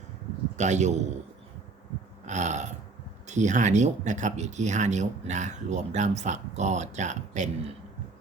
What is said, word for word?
ก็อยู่ที่ห้านิ้วนะครับอยู่ที่ห้านิ้วนะรวมด้ามฝักก็จะเป็น